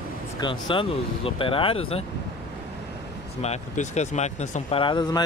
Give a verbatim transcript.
descansando, os operários, né? As máquinas, por isso que as máquinas são paradas, mas